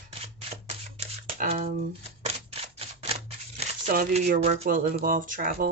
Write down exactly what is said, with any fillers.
Um, some of you, your work will involve travel.